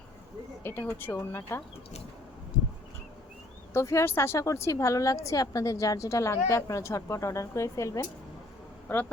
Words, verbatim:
এটা হচ্ছে ওড়নাটা। তো ভিউয়ার্স, আশা করছি ভালো লাগছে আপনাদের। যার যেটা লাগবে আপনারা ঝটপট অর্ডার করে ফেলবেন।